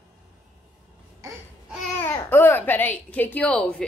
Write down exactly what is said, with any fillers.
Ô, oh, peraí, o que que houve?